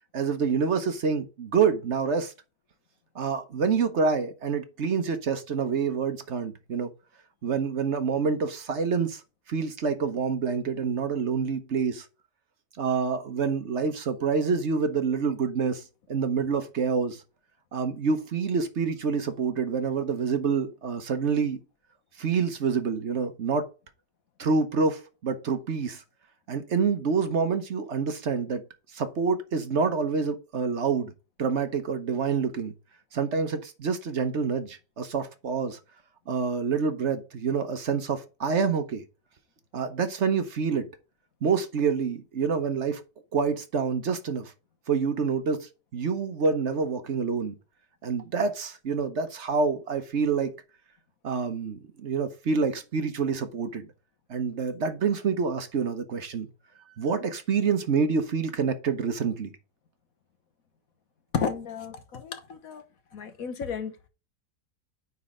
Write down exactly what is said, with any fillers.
as if the universe is saying, "Good, now rest." Uh, when you cry and it cleans your chest in a way words can't, you know, when when a moment of silence feels like a warm blanket and not a lonely place, uh, when life surprises you with a little goodness in the middle of chaos, um, you feel spiritually supported whenever the visible uh, suddenly feels visible, you know, not through proof but through peace. And in those moments you understand that support is not always uh, loud, dramatic, or divine looking. Sometimes it's just a gentle nudge, a soft pause, a little breath, you know, a sense of "I am okay." Uh, that's when you feel it most clearly, you know, when life quiets down just enough for you to notice you were never walking alone. And that's, you know, that's how I feel like, um, you know, feel like spiritually supported. And uh, that brings me to ask you another question. What experience made you feel connected recently? And uh, coming to the my incident,